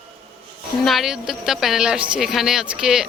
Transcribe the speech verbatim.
নারী উদ্যোক্তা প্যানেল আসছে এখানে আজকে